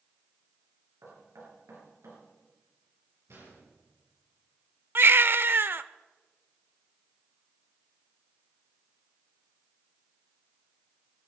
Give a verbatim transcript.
(no speech)